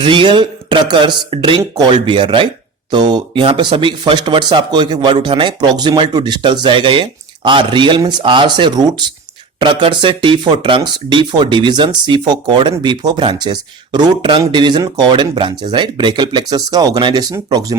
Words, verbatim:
Real truckers drink cold beer, right. तो यहाँ पे सभी फर्स्ट वर्ड से आपको एक एक वर्ड उठाना है। प्रोक्सिमल टू डिस्टल जाएगा ये। आर, रियल मीन्स आर से रूट्स, ट्रकर से T for Trunks, D for division, C for cord and B for branches. Root, trunk, division, cord and branches, right. Brachial plexus का organisation proximal